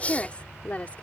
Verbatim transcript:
Karis, let us go.